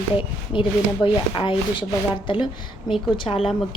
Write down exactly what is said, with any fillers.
అంటే మీరు వినబోయే ఆ ఐదు శుభవార్తలు మీకు చాలా ముఖ్యం.